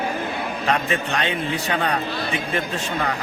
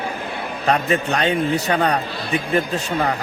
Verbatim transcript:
তার যে লাইন নিশানা দিক নির্দেশনা